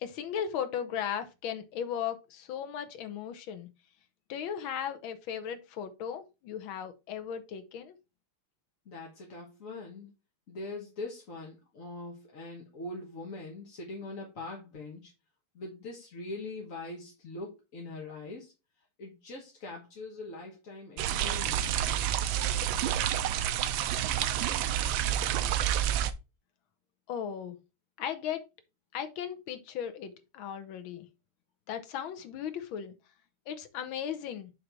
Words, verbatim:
A single photograph can evoke so much emotion. Do you have a favorite photo you have ever taken? That's a tough one. There's this one of an old woman sitting on a park bench with this really wise look in her eyes. It just captures a lifetime experience. Oh, I get I can picture it already. That sounds beautiful. It's amazing